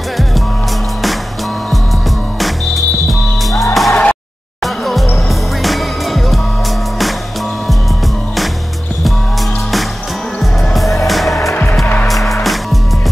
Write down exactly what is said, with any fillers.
(no speech)